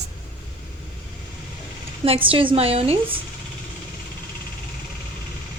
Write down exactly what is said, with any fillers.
Next is mayonnaise.